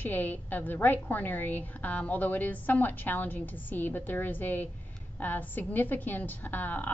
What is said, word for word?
of the right coronary, um, although it is somewhat challenging to see, but there is a uh, significant uh,